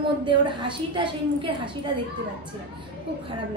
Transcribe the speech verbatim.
মধ্যে ওর হাসিটা, সেই মুখের হাসিটা দেখতে পাচ্ছি না, খুব খারাপ।